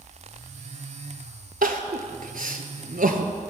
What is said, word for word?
No.